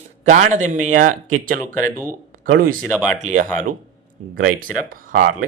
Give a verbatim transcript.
ಕಾಣದೆಮ್ಮೆಯ ಕೆಚ್ಚಲು ಕರೆದು ಕಳುಹಿಸಿದ ಬಾಟ್ಲಿಯ ಹಾಲು, ಗ್ರೈಪ್ ಸಿರಪ್, ಹಾರ್ಲಿಕ್ಸ್